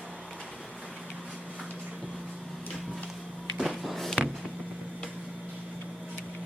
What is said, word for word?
(no speech)